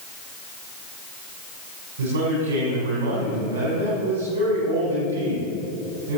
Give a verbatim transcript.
His mother came and reminded him that Annette was very old indeed,